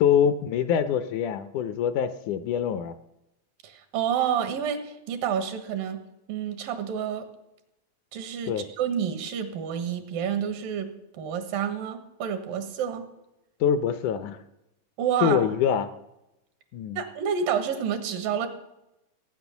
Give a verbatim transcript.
都没在做实验，或者说在写毕业论文儿。哦，因为你导师可能，嗯，差不多，就是只对，有你是博一，别人都是博三了，或者博四了。都是博士了，就我一哇，个啊。那嗯，那你导师怎么只招了？